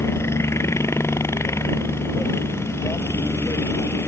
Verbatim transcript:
(no speech)